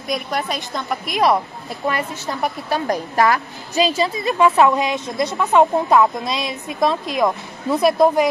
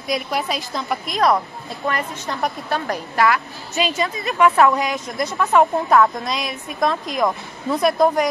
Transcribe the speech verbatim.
Ele com essa estampa aqui, ó, é com essa estampa aqui também, tá? Gente, antes de passar o resto, deixa eu passar o contato, né? Eles ficam aqui, ó, no setor verde.